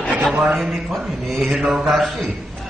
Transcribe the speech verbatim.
Gawa ni Nicole, hinihilaw kasi.